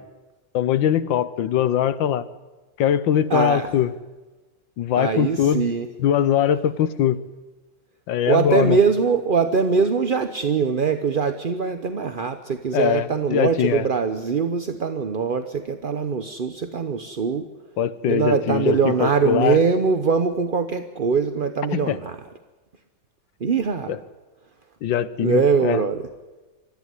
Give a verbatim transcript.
Só vou de helicóptero, duas horas tá lá. Quero ir pro litoral ah, sul. Vai pro sul, sim. Duas horas eu tô pro sul. Aí é ou, até mesmo, ou até mesmo um jatinho, né? Que o jatinho vai até mais rápido. Se você quiser estar é, no norte do Brasil, você tá no norte. Se você quer estar lá no sul, você tá no sul. Pode ser. Se nós tá milionário mesmo, vamos com qualquer coisa que nós tá milionário. Ih, rapaz. Jatinho. É, é. brother.